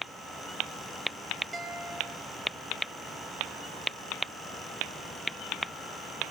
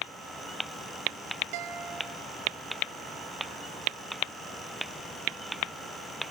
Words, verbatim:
(no speech)